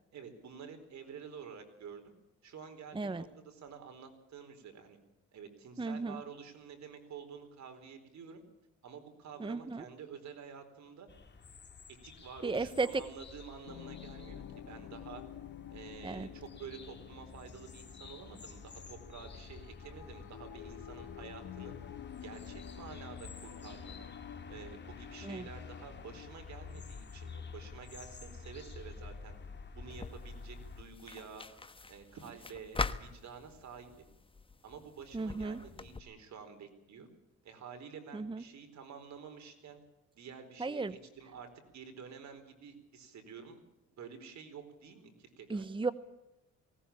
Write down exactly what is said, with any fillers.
Evet, bunları hep evrensel olarak gördüm. Şu an geldiğim Evet. noktada sana anlattığım üzere hani evet Hı tinsel hı. varoluşun ne demek olduğunu kavrayabiliyorum. Ama bu Hı kavrama hı. kendi özel hayatımda etik Bir varoluşu estetik. tamamladığım anlamına gelmiyor ki. Ben daha Evet. e, çok böyle topluma faydalı bir insan olamadım. Daha toprağa bir şey ekemedim. Daha bir insanın hayatını gerçek manada kurtarmak. E, bu gibi Evet. şeyler daha başıma gelmediği için, başıma gelse seve seve zaten bunu yapabilecek duyguya, e, kalbe, vicdana sahibim. Ama bu Hı başıma hı. gelmediği için şu an bekliyor. E haliyle Hı ben bir hı. şeyi tamamlamamışken diğer bir şeye Hayır. geçtim artık geri dönemem gibi hissediyorum. Böyle bir şey yok değil mi Kierkegaard'da? Yok.